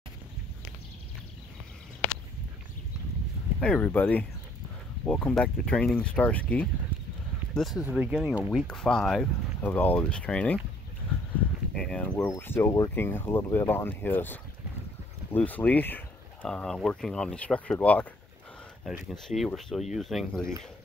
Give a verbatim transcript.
Hey everybody, welcome back to Training Starsky. This is the beginning of week five of all of his training, and where we're still working a little bit on his loose leash, uh, working on the structured walk. As you can see, we're still using the